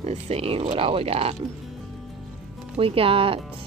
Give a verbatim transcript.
Let's see what all we got. We got